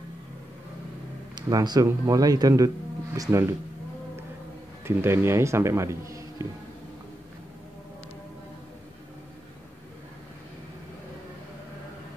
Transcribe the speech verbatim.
Langsung mulai dangdut, bis dangdut. Dinteni sampai mari.